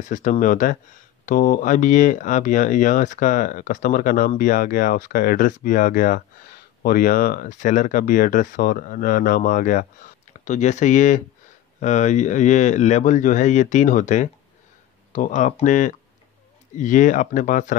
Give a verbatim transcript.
System में होता है। तो अब ये आप यहाँ यहाँ इसका कस्टमर का नाम भी आ गया, उसका एड्रेस भी आ गया और यहाँ सेलर का भी एड्रेस और नाम आ गया। तो जैसे ये ये लेबल जो है ये तीन होते हैं, तो आपने ये अपने पास